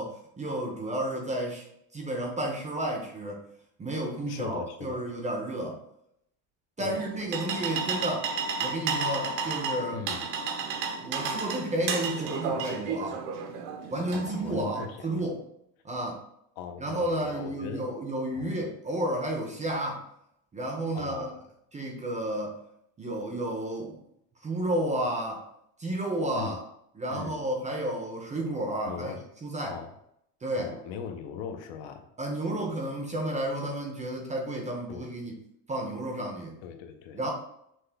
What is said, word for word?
又主要是在室基本上半室外吃，没有空是的，调，是的，就是有点儿热。但是这个东西真的，我跟你说，就是嗯，我吃过最便宜的一次回国泰国啊，完全自助啊，自助啊。哦，然后呢，有我觉得有有鱼，偶尔还有虾，然后哦，呢，这个有有猪肉啊、鸡肉嗯啊，然嗯，后还有水果儿，还有牛，蔬菜，哦，对。没有牛肉是吧？啊，牛肉可能相对来说他们觉得太贵，他们不会给你放牛肉上去。对对对，然后